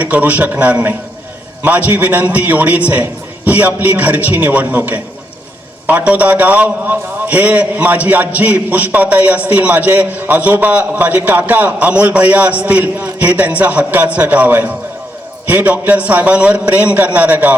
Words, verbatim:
करू शकणार नाही. माझी विनंती एवढीच आहे, ही आपली घरची निवडणूक आहे. पाटोदा गाव हे माझी आजी पुष्पाताई असतील, माझे आजोबा माझे काका अमोल भैया असतील, हे त्यांचं हक्काचं गाव आहे. हे डॉक्टर साहेबांवर प्रेम करणारं गाव.